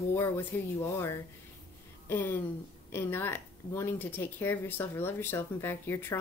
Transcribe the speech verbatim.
war with who you are and and not wanting to take care of yourself or love yourself. In fact, you're trying